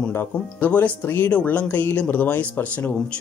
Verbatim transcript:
ഉണ്ടാക്കും. അതുപോലെ സ്ത്രീയുടെ ഉള്ളം കൈയിലെ മൃദുവായ സ്പർശനവും